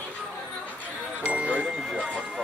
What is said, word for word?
Öyle mi diyor?